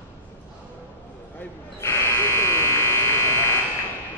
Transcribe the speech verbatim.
I